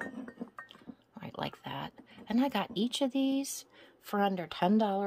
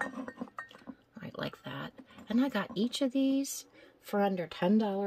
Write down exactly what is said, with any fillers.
Right, like that. And I got each of these for under ten dollars.